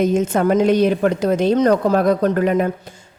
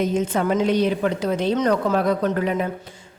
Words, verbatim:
சமநிலை ஏற்படுத்துவதையும் நோக்கமாக கொண்டுள்ளன.